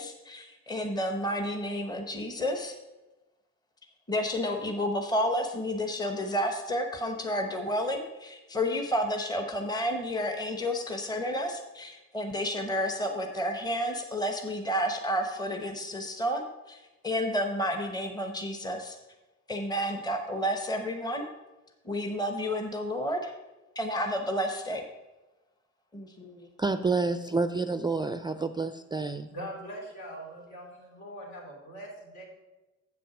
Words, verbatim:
in the mighty name of Jesus. There shall no evil befall us, neither shall disaster come to our dwelling. For you, Father, shall command your angels concerning us, and they shall bear us up with their hands, lest we dash our foot against a stone. In the mighty name of Jesus. Amen. God bless everyone. We love you in the Lord, and have a blessed day. God bless. Love you in the Lord. Have a blessed day. God bless y'all. Love y'all in the Lord. Have a blessed day.